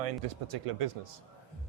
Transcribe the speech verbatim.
in this particular business.